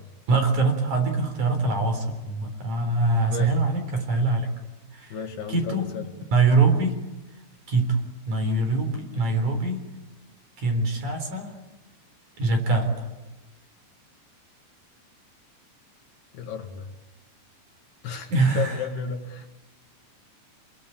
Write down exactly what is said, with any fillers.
لا، اختيارات هديك اختيارات العواصم. آه، هسهلها ماشي. عليك هسهلها عليك. ماشي يا عم، كيتو، خلاص سهل. نيروبي. كيتو، نيروبي نيروبي كينشاسا، جاكرتا. ايه القرف ده؟ طب يا ابني ده.